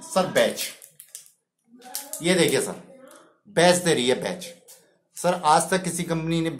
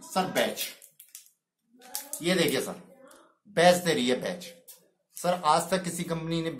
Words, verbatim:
Sir batch, ये देखिए sir batch दे रही है बैच। सर आज तक किसी कंपनी ने